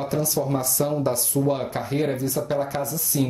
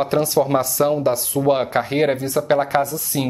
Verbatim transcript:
A transformação da sua carreira é vista pela casa cinco.